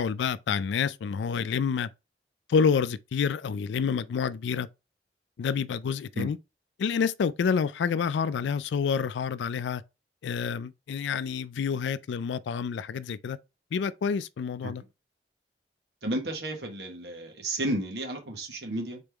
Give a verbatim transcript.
التفاعل بقى بتاع الناس وإن هو يلِم followers كتير أو يلِم مجموعة كبيرة، ده بيبقى جزء إمم. تاني. الإنستا وكده لو حاجة بقى هاعرض عليها صور، هاعرض عليها آمم، يعني فيديوهات للمطعم، لحاجات زي كده، بيبقى كويس في الموضوع ده. إمم. طب أنت شايف ال ال السِن ليه علاقة بالسوشيال ميديا؟